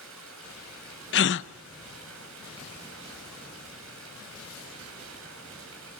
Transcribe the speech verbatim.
(no speech)